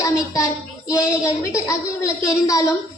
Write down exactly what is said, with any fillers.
அமைத்தார். ஏழைகள் வீட்டு அகல் விளக்கு எரிந்தாலும்